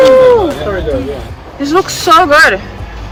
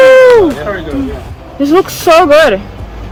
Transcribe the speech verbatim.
This looks so good.